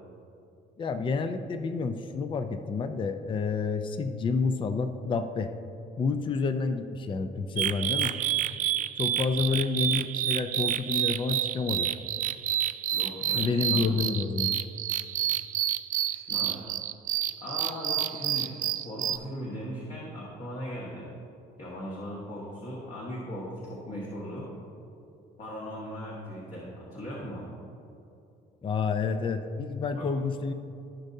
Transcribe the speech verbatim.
Ya genellikle bilmiyorum şunu fark ettim ben de eee Sid, Musallat, Dabbe. Bu üçü üzerinden gitmiş yani Türk serüven değil mi? Çok fazla böyle yeni şeyler korku filmleri falan çıkamadı. Yok Benim yani gördüğüm çıkmadı. gözüm. Çıkmadı. Aa bak şimdi korku filmi demişken aklıma ne geldi? Yabancıların korkusu hangi korku çok meşhurdu? Paranormal aktivite. Hatırlıyor musun onu? Aa evet evet. Hiç ben Bak korkunç değil.